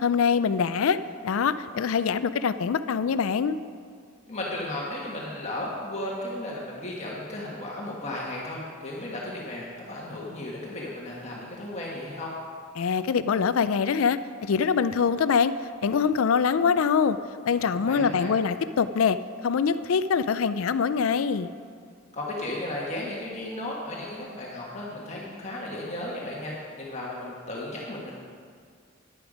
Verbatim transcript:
hôm nay mình đã, đó, để có thể giảm được cái rào cản bắt đầu nha bạn. Nhưng mà trường hợp nếu như mình lỡ quên cái vấn đề là mình ghi nhận cái thành quả một vài ngày thôi, thì hông biết là cái điều này nè, nó có ảnh hưởng nhiều đến cái việc mình hình thành được cái thói quen này hay không? À, cái việc bỏ lỡ vài ngày đó hả? Là chuyện rất là bình thường thôi bạn, bạn cũng không cần lo lắng quá đâu. Quan trọng á là Vậy bạn hả? quay lại tiếp tục nè, không có nhất thiết á là phải hoàn hảo mỗi ngày. Còn cái chuyện như là dán những cái cái nốt ở những cái góc bàn học đó, mình thấy cũng khá là dễ nhớ nha bạn nha, nhìn vào là mình tự nhắc mình